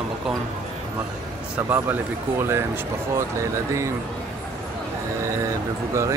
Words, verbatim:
המקום סבבה לביקור למשפחות, לילדים, מבוגרים.